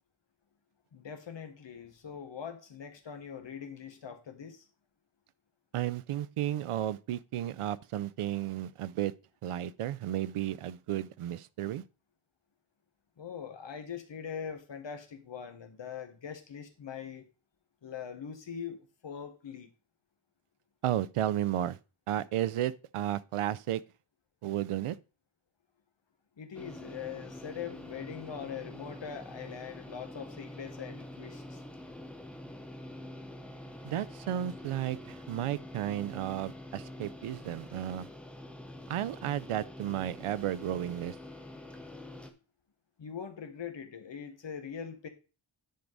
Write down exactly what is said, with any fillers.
Definitely. So, what's next on your reading list after this? I'm thinking of picking up something a bit lighter, maybe a good mystery. Oh, I just read a fantastic one. The guest list by La- Lucy Folkley. Oh, tell me more. Uh, is it a classic, wouldn't it? It is a set a wedding on a remote island, lots of secrets and twists. That sounds like my kind of escapism. Uh, I'll add that to my ever growing list. You won't regret it. It's a real pain.